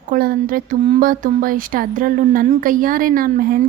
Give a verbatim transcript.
ಹಾಕ್ಕೊಳ್ಳೋದಂದರೆ ತುಂಬ ತುಂಬ ಇಷ್ಟ. ಅದರಲ್ಲೂ ನನ್ನ ಕೈಯಾರೆ ನಾನು ಮೆಹಂದಿ